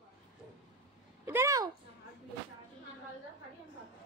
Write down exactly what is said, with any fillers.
इधर आओ।